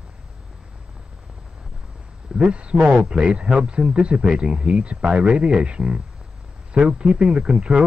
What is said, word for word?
This small plate helps in dissipating heat by radiation, so keeping the control